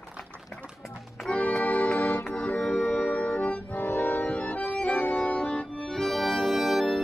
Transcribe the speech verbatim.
(no speech)